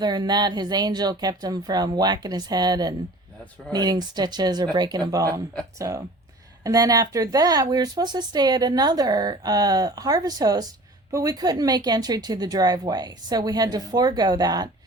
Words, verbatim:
than that, his angel kept him from whacking his head and That's right. needing stitches or breaking a bone. So, and then after that, we were supposed to stay at another uh, Harvest Host, but we couldn't make entry to the driveway. So we had yeah. to forego that.